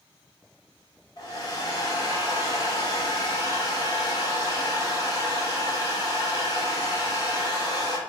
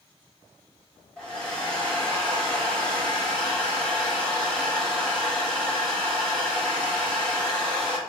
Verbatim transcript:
(no speech)